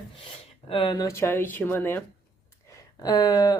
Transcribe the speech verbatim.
навчаючи мене.